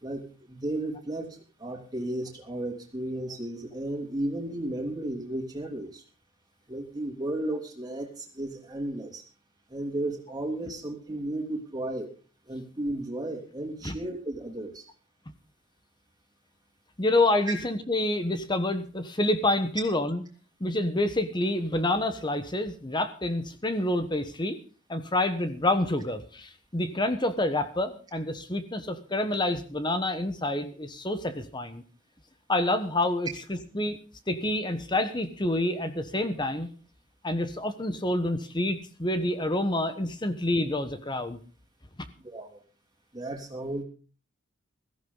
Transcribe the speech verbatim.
Like they reflect our taste, our experiences, and even the memories we cherished. Like the world of snacks is endless, and there's always something new to try and to enjoy and share with others. You know, I recently discovered a Philippine turon, which is basically banana slices wrapped in spring roll pastry and fried with brown sugar. The crunch of the wrapper and the sweetness of caramelized banana inside is so satisfying. I love how it's crispy, sticky, and slightly chewy at the same time, and it's often sold on streets where the aroma instantly draws a crowd. Wow, that sounds